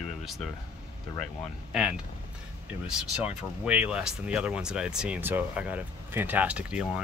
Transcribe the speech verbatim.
it was the, the right one. And it was selling for way less than the other ones that I had seen, so I got a fantastic deal on it.